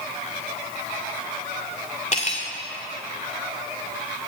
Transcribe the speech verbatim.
(no speech)